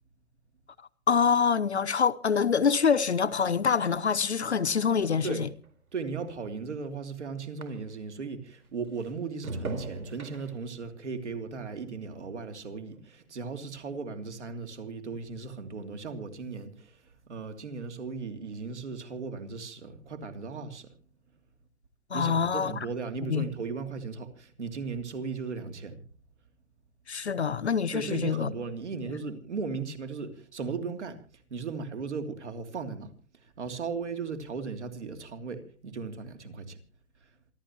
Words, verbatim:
哦，你要超，呃，那那那确实，你要跑赢大盘的话，其实是很轻松的一件事对，情。对，你要跑赢这个的话是非常轻松的一件事情，所以我我的目的是存钱，存钱的同时可以给我带来一点点额外的收益，只要是超过百分之三的收益，都已经是很多很多。像我今年，呃，今年的收益已经是超过百分之十了，快百分之二十。你想啊，这哦，很多的呀。你比如说你投一万块钱超，你今年收益就是两千，是的，那你确对，就已经实这个，很多了。你一年就是莫名其妙，就是什么都不用干，你就是买入这个股票后放在那，然后稍微就是调整一下自己的仓位，你就能赚两千块钱。